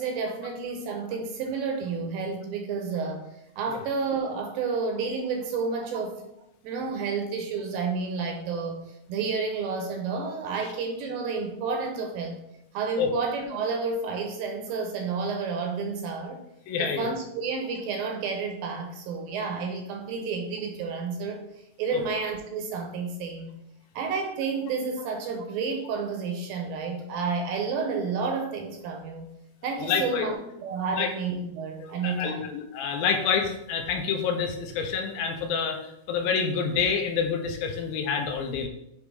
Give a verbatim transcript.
say definitely something similar to you, health, because uh, after after dealing with so much of you know health issues, I mean like the the hearing loss and all, I came to know the importance of health, how Oh, important all our five senses and all our organs are. yeah, If once yes. we and we cannot get it back, so yeah, I will completely agree with your answer. Even my Okay. answer is something same. And I think this is such a great conversation, right? I, I learned a lot of things from you. Thank you so much Likewise. for Like, having me here uh, anytime. uh, likewise, uh, thank you for this discussion and for the for the very good day in the good discussions we had all day